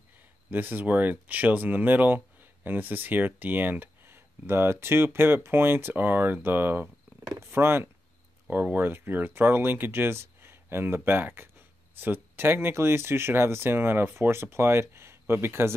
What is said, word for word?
This is where it chills in the middle, and this is here at the end. The two pivot points are the front, or where your throttle linkage is, and the back. So technically these two should have the same amount of force applied, but because